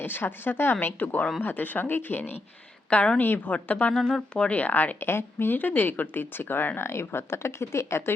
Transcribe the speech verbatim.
সাথে সাথে আমি একটু গরম ভাতের সঙ্গে খেয়ে নিই, কারণ এই ভর্তা বানানোর পরে আর এক মিনিটও দেরি করতে ইচ্ছে করে না। এই ভর্তাটা খেতে এতই